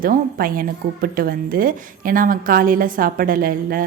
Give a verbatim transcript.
பையனை கூப்பிட்டு வந்து, ஏன்னா அவன் காலையில் சாப்பிடலை இல்லை,